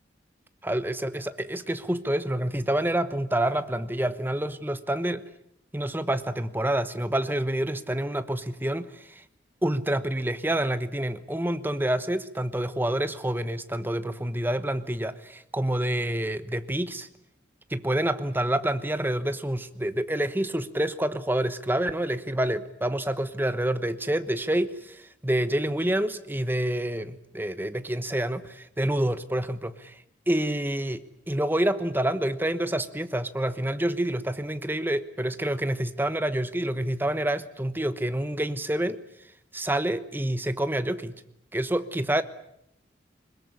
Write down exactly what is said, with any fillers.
Al- Es, es- es que es justo eso, lo que necesitaban era apuntalar la plantilla. Al final los, los Thunder, y no solo para esta temporada, sino para los años venideros, están en una posición ultra privilegiada en la que tienen un montón de assets, tanto de jugadores jóvenes, tanto de profundidad de plantilla, como de, de picks, que pueden apuntar la plantilla alrededor de sus, de, de elegir sus tres, cuatro jugadores clave, ¿no? Elegir, vale, vamos a construir alrededor de Chet, de Shea, de Jalen Williams y de, de, de- de quien sea, ¿no? De Ludors, por ejemplo. Y, y luego ir apuntalando, ir trayendo esas piezas, porque al final Josh Giddey lo está haciendo increíble, pero es que lo que necesitaban no era Josh Giddey, lo que necesitaban era esto, un tío que en un Game siete sale y se come a Jokic. Que eso quizá